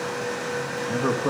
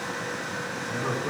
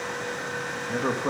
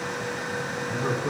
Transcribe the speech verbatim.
Never put